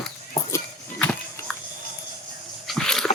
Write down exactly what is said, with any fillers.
(no speech)